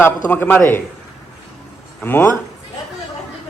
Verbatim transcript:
আপু তোমাকে মারে? আম্মু